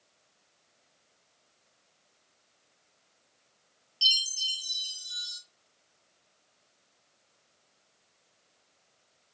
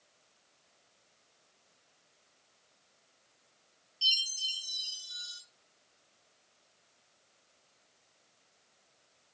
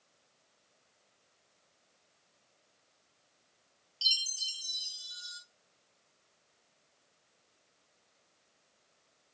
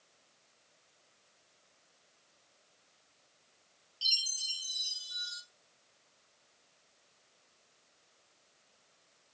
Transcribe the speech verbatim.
(no speech)